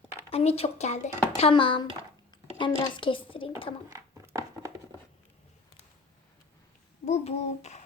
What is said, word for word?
Anne çok geldi. Tamam. Ben biraz kestireyim. Tamam. Bu bu.